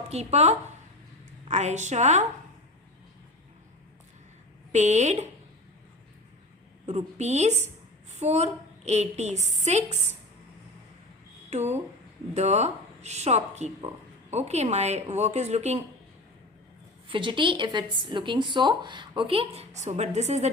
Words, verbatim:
shopkeeper Aisha paid rupees four eighty-six to the shopkeeper. Okay, my work is looking fidgety if it's looking so. Okay, so but this is the